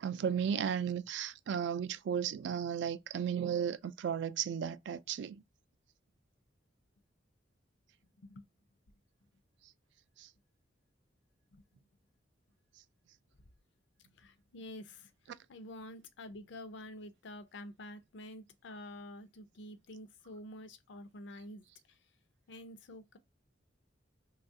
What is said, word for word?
uh, for me, and uh, which holds uh, like a minimal uh, products in that actually. Yes, I want a bigger one with a compartment uh, to keep things so much organized and so